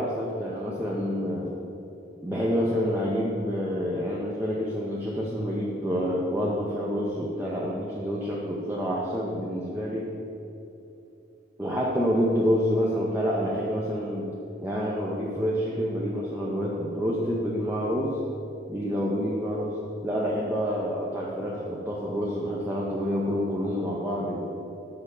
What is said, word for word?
انا مثلا بحب مثلا اجيب يعني بالنسبه لي اجيب سندوتشات مثلا بجيب وجبه فيها رز وبتاع، لا انا بجيب سندوتش اكله بسرعه احسن بالنسبه لي. وحتى لو جبت رز مثلا وبتاع، لا انا بحب مثلا يعني أنا لما بجيب فرايد تشيكن بجيب مثلا وجبات بروستد بجيب معاها رز. بيجي لو بجيب معاها رز، لا انا احب اقطع الفراخ احطها في الرز واحط عليها طماطم كلهم كلهم مع بعض.